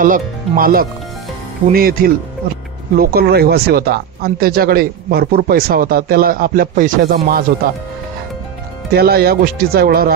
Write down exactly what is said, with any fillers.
मालक मालक पुणे येथील लोकल रहिवासी होता आणि त्याच्याकडे भरपूर पैसा होता. त्याला आपल्या पैशाचा माज होता. त्याला या गोष्टीचा एवढा